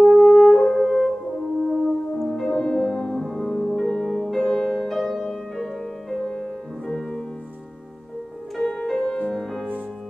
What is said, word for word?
(no speech)